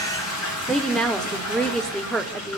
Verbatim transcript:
Lady Malice was grievously hurt at the